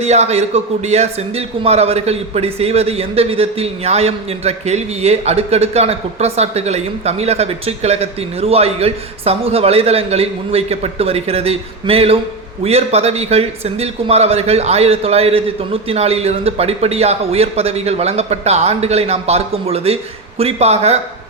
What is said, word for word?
இருக்கக்கூடிய செந்தில்குமார் அவர்கள் இப்படி செய்வது எந்த விதத்தில் நியாயம் என்ற கேள்வியே அடுக்கடுக்கான குற்றச்சாட்டுகளையும் தமிழக வெற்றி கழகத்தின் நிர்வாகிகள் சமூக வலைதளங்களில் முன்வைக்கப்பட்டு வருகிறது. மேலும் உயர் பதவிகள் செந்தில்குமார் அவர்கள் ஆயிரத்தி தொள்ளாயிரத்தி தொண்ணூற்றி நாலில் இருந்து படிப்படியாக உயர் பதவிகள் வழங்கப்பட்ட ஆண்டுகளை நாம் பார்க்கும் பொழுது குறிப்பாக